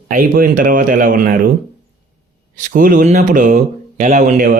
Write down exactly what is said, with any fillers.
అయిపోయిన తర్వాత ఎలా ఉన్నారు? స్కూల్ ఉన్నప్పుడు ఎలా ఉండేవారు?